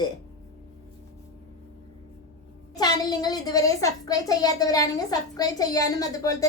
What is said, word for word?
channel നിങ്ങൾ ഇതുവരെ subscribe ചെയ്യാത്തവരാണെങ്കിൽ സബ്സ്ക്രൈബ് ചെയ്യാനും അതുപോലെ